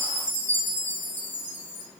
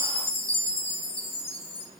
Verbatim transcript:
(no speech)